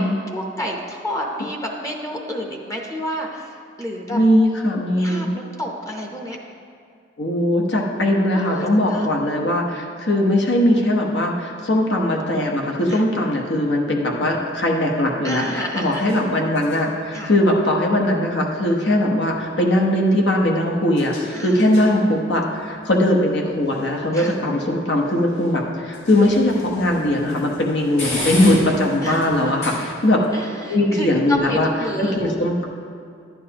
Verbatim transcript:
พวกไก่ทอด มีแบบเมนูอื่นอีกไหมที่ว่า หรือแบบมีค่ะมี ลาบน้ำตก อะไรพวกเนี้ย? โอ้โฮ จัดเต็มเลยค่ะ ต้อเงบอหรอ? กก่อนเลยว่า คือไม่ใช่มีแค่แบบว่าส้มตำมาแจมอะค่ะ คือส้มตำเนี่ยคือมันเป็นแบบว่าไคลแม็กซ์หลักอยู่อแา ล้ว ต่อให้แบบวันนั้นน่ะ ๆ ๆ ค่คะ ือแบบต่อให้วันนั้นนะคะ คือแค่แบบว่าไปนั่งเล่นที่บ้าน ไปนั่งคุยอะ คือแค่นั่งปุ๊บอะ เขาเดินไปในครัวแล้ว เขาก็จะตำส้มตำ คือมันคงแบบ คือไม่ใช่เฉพาะงานเลี้ยงอะค่ะ มันเป็นเมนูเหมือนเป็นมื้อประจำบ้านแล้วอะค่ะ ที่แบบได้ยินคเืสอีงอยูต่้องมแล้วีว่า ทุกมืต้้องกินอ ส้มตำ